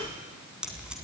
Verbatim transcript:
(no speech)